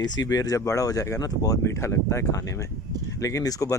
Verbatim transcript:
देसी बेर जब बड़ा हो जाएगा ना तो बहुत मीठा लगता है खाने में, लेकिन इसको